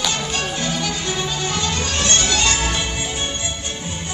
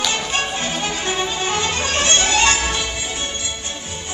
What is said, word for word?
(no speech)